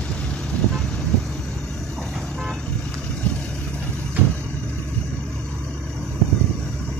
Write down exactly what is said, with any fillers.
(no speech)